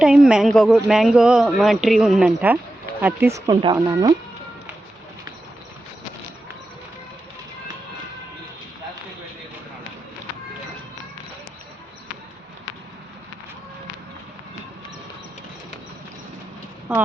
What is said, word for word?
Time mango mango tree ఉందంట, అది తీసుకుంటా ఉన్నాను.